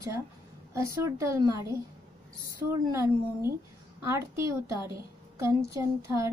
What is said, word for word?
असुर दल मारे, सुर नर मुनि आरती उतारे, कंचन थार